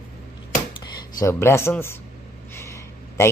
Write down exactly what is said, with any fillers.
So blessings.